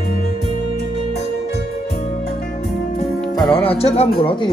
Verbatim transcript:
phải nói là chất âm của nó thì